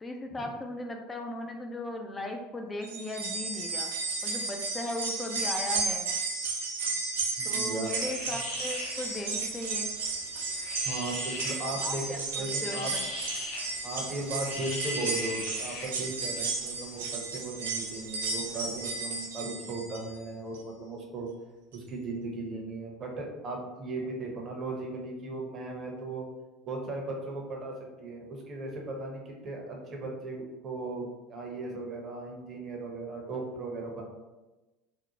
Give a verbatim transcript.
तो इस हिसाब से मुझे लगता है उन्होंने तो जो लाइफ को देख लिया, जी लिया, और जो बच्चा है वो तो अभी आया है, तो या मेरे हिसाब से उसको देनी चाहिए। हाँ बिल्कुल, आप आप क्या लेकिन सोचते हो लेकिन आप इसमें? आप ये बात दिल से बोल रहे हो, आप बस यही कह रहे हैं कि मतलब वो बच्चे को नहीं देंगे, वो काफी मतलब अभी छोटा है और मतलब उसको उसकी जिंदगी जीनी है। बट आप ये भी देखो ना लॉजिकली कि वो मैम है तो वो बहुत सारे बच्चों को पढ़ा सकती है, उसकी वजह से पता नहीं कितने अच्छे बच्चे को आई ए एस वगैरह, इंजीनियर वगैरह, डॉक्टर वगैरह बन